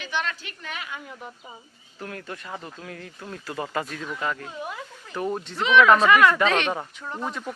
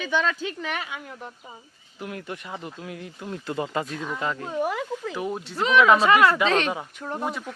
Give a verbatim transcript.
ধরা ঠিক না, আমিও ধরতাম। তুমি তো সাধু, তুমি তুমি তো ধরতা জিজি পোকা আগে। তো জিজি পোকাটা আমরা দেখছি, দাঁড়া দাঁড়া ও যে